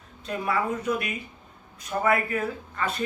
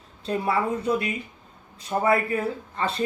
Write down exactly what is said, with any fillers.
যে মানুষ যদি সবাইকে আসে